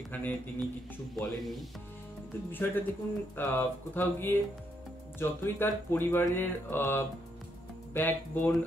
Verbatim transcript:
এখানে তিনি কিছু বলেননি। কিন্তু বিষয়টা দেখুন, কোথাও গিয়ে যতই তার পরিবারের ব্যাকবোন